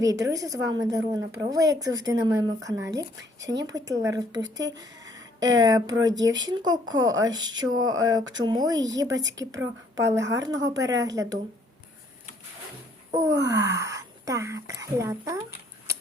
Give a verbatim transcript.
Привіт, друзі, з вами Дарина Прова, як завжди на моєму каналі. Сьогодні я хотіла розповісти е, про дівчинку, що, е, чому її батьки пропали. Гарного перегляду. О, так, ладно.